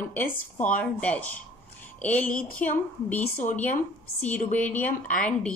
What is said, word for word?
is for dash. A lithium, B sodium, C rubidium and D